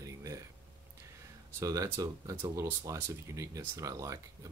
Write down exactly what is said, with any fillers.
there. So that's a that's a little slice of uniqueness that I like